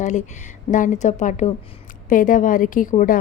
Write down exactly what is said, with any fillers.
దానితో పాటు పేదవారికి కూడా